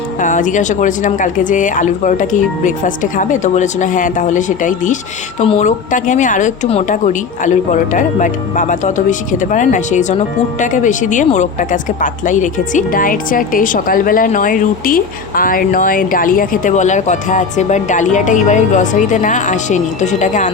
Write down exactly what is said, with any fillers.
জিজ্ঞাসা করেছিলাম কালকে যে আলুর পরোটা কি ব্রেকফাস্টে খাবে, তো বলেছিল হ্যাঁ তাহলে সেটাই দিস। তো মোরগটাকে আমি আরও একটু মোটা করি আলুর পরোটার, বাট বাবা তো অত বেশি খেতে পারেন না, সেই জন্য পুরটাকে বেশি দিয়ে মোরগটাকে আজকে পাতলাই রেখেছি। ডায়েট চার্টে সকালবেলা নয় রুটি আর নয় ডালিয়া খেতে বলার কথা আছে, বাট ডালিয়াটা এবারে গ্রসারিতে না আসেনি, তো সেটাকে